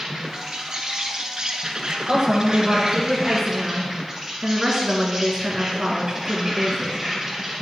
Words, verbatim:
Also, I'm going to buy a paper pricing now, and the rest of the money is spent on flowers, including daisies.